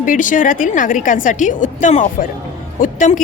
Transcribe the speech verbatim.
बीड शहरातील नागरिकांसाठी उत्तम ऑफर. उत्तम